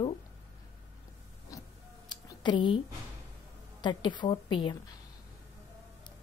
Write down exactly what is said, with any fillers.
three thirty-four p m